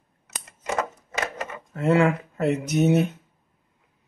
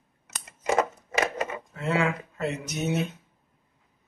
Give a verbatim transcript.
هنا هيديني